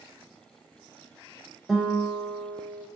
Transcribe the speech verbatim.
(no speech)